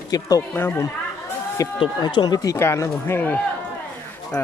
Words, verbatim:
เก็บตกนะครับผมเก็บตกในช่วงพิธีการนะผมให้